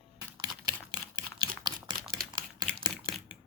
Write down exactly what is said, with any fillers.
(no speech)